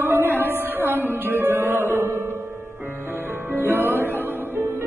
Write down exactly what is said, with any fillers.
sancıda yara